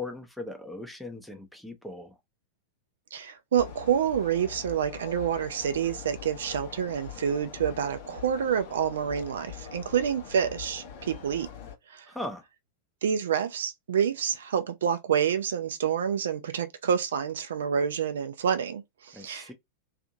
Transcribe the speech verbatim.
important for the oceans and people? Well, coral reefs are like underwater cities that give shelter and food to about a quarter of all marine life, including fish people eat. Huh. These reefs, reefs help block waves and storms and protect coastlines from erosion and flooding. I see.